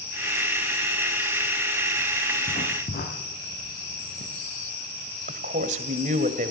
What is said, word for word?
Of course, we knew what they